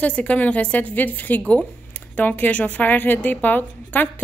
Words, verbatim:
Ça, c'est comme une recette vide frigo. Donc, je vais faire des pâtes. Quand